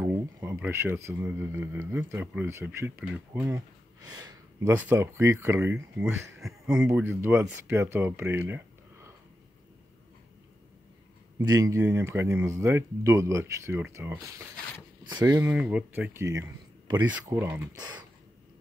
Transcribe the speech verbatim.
Обращаться на ДДД, так просит сообщить по телефону. Доставка икры будет двадцать пятого апреля. Деньги необходимо сдать до двадцать четвёртого. Цены вот такие. Прескурант.